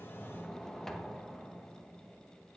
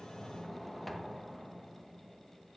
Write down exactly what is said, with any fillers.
(no speech)